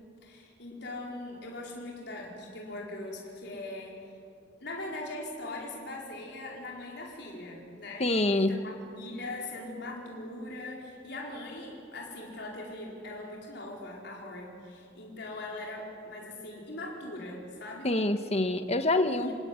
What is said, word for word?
Então, eu gosto muito da, de Gilmore Girls, porque é, na verdade, a história se baseia na mãe da filha, né? Então, a Sim. filha sendo matura e a mãe, assim, porque ela teve ela muito nova, a Rory. Então, ela era mais assim, imatura, sabe? Sim, sim. Eu já li um,